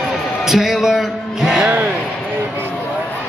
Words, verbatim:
Taylor Carey.